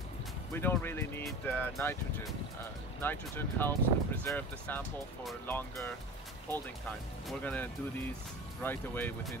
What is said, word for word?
We don't really need uh, nitrogen. Uh, nitrogen helps to preserve the sample for longer holding time. We're going to do these right away within